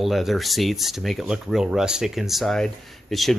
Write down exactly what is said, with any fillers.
leather seats to make it look real rustic inside. It should